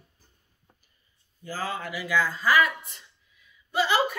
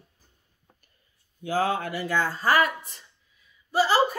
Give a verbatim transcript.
Y'all, I done got hot. But okay.